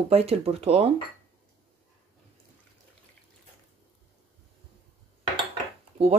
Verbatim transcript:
كوباية البرتقال، وبشر